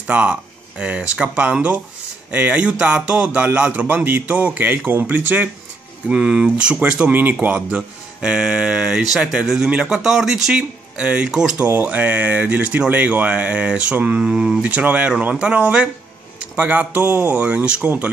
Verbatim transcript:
sta eh, scappando, è aiutato dall'altro bandito che è il complice mh, su questo mini quad. Eh, il set è del duemilaquattordici, eh, il costo è, di listino Lego è, è son diciannove e novantanove euro, pagato in sconto